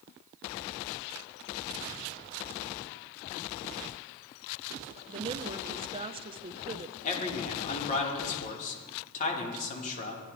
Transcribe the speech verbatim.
The men worked as fast as they could. Every man unbridled his horse, tied him to some shrub,